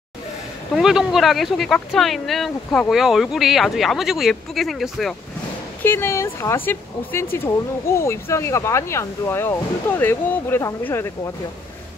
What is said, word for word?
동글동글하게 속이 꽉 차있는 국화고요. 얼굴이 아주 야무지고 예쁘게 생겼어요. 키는 사십오 센티미터 전후고 잎사귀가 많이 안 좋아요. 훑어내고 물에 담그셔야 될 것 같아요.